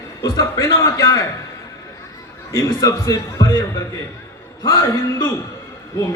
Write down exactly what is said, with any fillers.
उसका पैनामा क्या है? इन सब से परे होकर के हर हिंदू वो